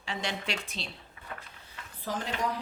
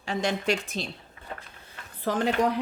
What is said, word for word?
and then fifteen. So I'm going to go ahead